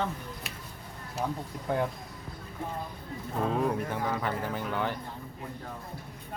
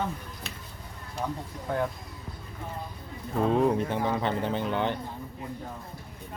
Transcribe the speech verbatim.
สามหกสิบแปดโอ้มีทั้งแบงค์พันมีทั้งแบงค์ร้อย